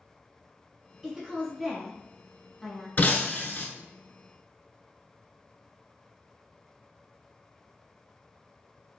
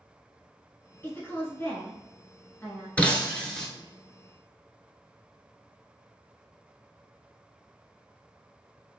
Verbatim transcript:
Is the cause there? I asked.